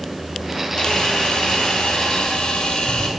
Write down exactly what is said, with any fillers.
(no speech)